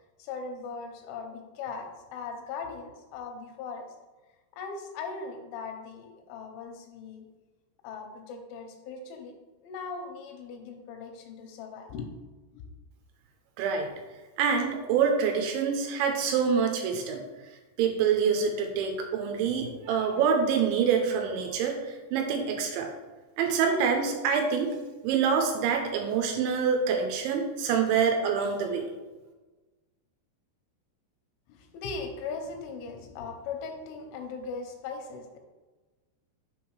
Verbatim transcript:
certain birds or big cats as guardians of the forest. And it's ironic that the uh, ones we uh, protected spiritually now need legal protection to survive. Right. And old traditions had so much wisdom. People used it to take only uh, what they needed from nature, nothing extra. And sometimes I think we lost that emotional connection somewhere along the way. The crazy thing is uh, protecting endangered species